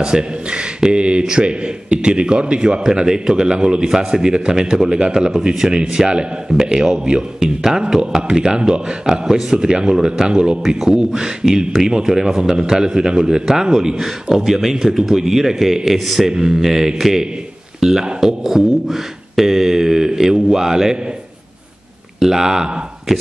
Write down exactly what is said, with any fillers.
E cioè, ti ricordi che ho appena detto che l'angolo di fase è direttamente collegato alla posizione iniziale? Beh, è ovvio. Intanto, applicando a questo triangolo rettangolo O P Q il primo teorema fondamentale sui triangoli rettangoli, ovviamente tu puoi dire che, S, eh, che la O Q eh, è uguale la A che